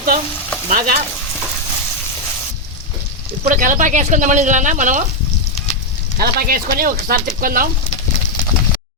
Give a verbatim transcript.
బాగా ఇప్పుడు కలపాకు వేసుకుందామండి ఇందులో మనం కలపాకు వేసుకొని ఒకసారి తిప్పుకుందాం.